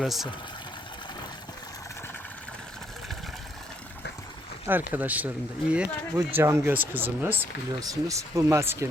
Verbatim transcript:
Burası. Arkadaşlarım da iyi. Bu cam göz kızımız biliyorsunuz. Bu maske.